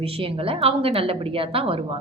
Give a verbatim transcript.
விஷயங்களை அவங்க நல்லபடியாக தான் வருவாங்க.